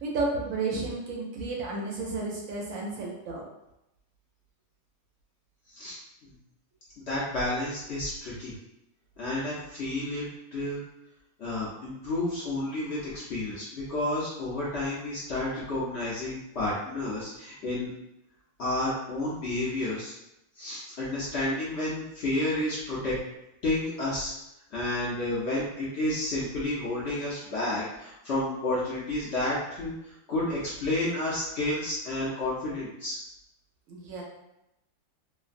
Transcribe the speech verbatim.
without preparation can create unnecessary stress and self-doubt. That balance is tricky, and I feel it uh, uh, improves only with experience because over time we start recognizing partners in our own behaviors, understanding when fear is protecting us and uh, when it is simply holding us back from opportunities that could explain our skills and confidence. Yeah.